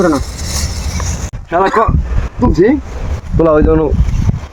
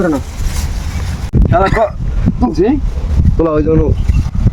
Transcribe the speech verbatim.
না শালা কো তুই তোলা ওই জন্য